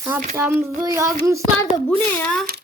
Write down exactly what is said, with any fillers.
Ne yapacağımızı yazmışlar da bu ne ya?